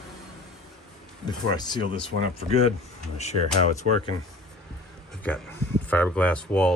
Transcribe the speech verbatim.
Before I seal this one up for good, I'm gonna share how it's working. I've got fiberglass walls.